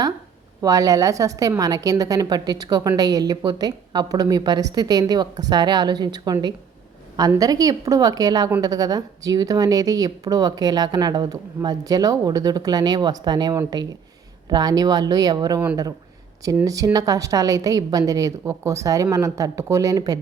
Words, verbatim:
వాళ్ళు ఎలా చేస్తే మనకెందుకని పట్టించుకోకుండా వెళ్ళిపోతే అప్పుడు మీ పరిస్థితి ఏంది ఒక్కసారి ఆలోచించుకోండి. అందరికీ ఎప్పుడు ఒకేలాగా ఉండదు కదా, జీవితం అనేది ఎప్పుడు ఒకేలాగా నడవదు. మధ్యలో ఒడిదుడుకులు అనేవి వస్తూనే ఉంటాయి. రాని వాళ్ళు ఎవరు ఉండరు. చిన్న చిన్న కష్టాలైతే ఇబ్బంది లేదు, ఒక్కోసారి మనం తట్టుకోలేని పెద్ద